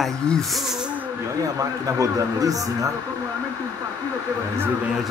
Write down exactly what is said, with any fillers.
Isso. E olha a máquina rodando lisinha. O Brasil ganhou de